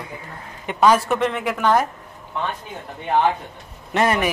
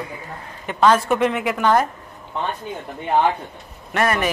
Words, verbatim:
ये पाँच कॉपी में कितना है? पाँच नहीं होता भैया, आठ होता है। नहीं नहीं नहीं